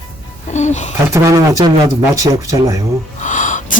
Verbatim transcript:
발톱 하나만 잘라도 마취하고 잘라요.